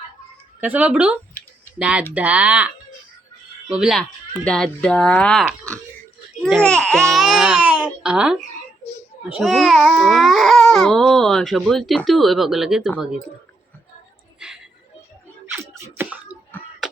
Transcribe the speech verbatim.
कसं बाबडू? दादा बोबला दादा दादा आ अशा बोल ओ अशा बोलते तू. बघ लगेच बघितलं.